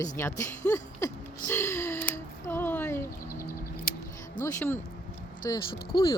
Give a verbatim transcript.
зняти. Ой. Ну, в общем, то я шуткую.